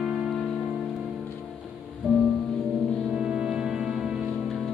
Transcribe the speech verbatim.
(no speech)